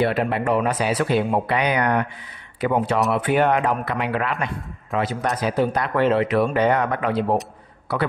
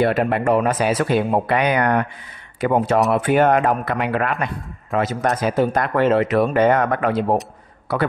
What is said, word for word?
Giờ trên bản đồ nó sẽ xuất hiện một cái cái vòng tròn ở phía đông Kamengrad này. Rồi chúng ta sẽ tương tác với đội trưởng để bắt đầu nhiệm vụ. Có cái